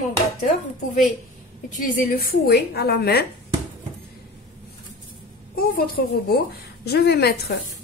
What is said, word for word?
fondateur. Vous pouvez utiliser le fouet à la main ou votre robot. Je vais mettre